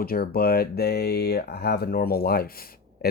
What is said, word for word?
but they have a normal life.